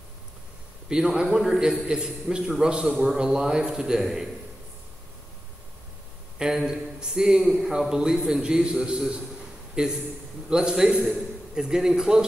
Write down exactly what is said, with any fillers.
But you know, I wonder if, if Mister Russell were alive today, and seeing how belief in Jesus is, is, let's face it, is getting close